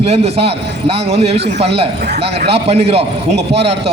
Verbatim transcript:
இருந்து சார் நாங்கள் வந்து எவிஷன் பண்ணல, நாங்கள் ட்ராப் பண்ணிக்கிறோம், உங்கள் போராட்டத்தை